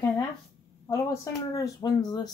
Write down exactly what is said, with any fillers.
path. Ottawa Senators wins this